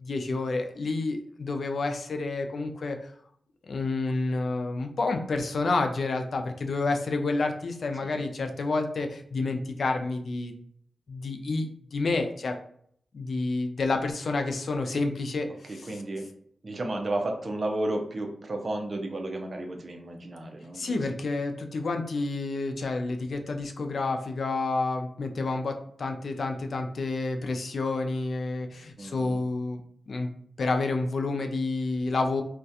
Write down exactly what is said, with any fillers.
dieci ore. Lì dovevo essere comunque un un po' un personaggio in realtà, perché dovevo essere quell'artista e magari certe volte dimenticarmi di di i di me, cioè di della persona che sono semplice. Okay, quindi diciamo andava fatto un lavoro più profondo di quello che magari potevi immaginare, no, Sì, giusto? perché tutti quanti cioè l'etichetta discografica metteva un po' tante, tante, tante pressioni, ehm, su mhmm, per avere un volume di lavo